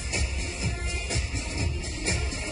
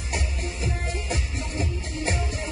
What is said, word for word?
(no speech)